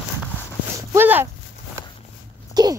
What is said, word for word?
Willow! Get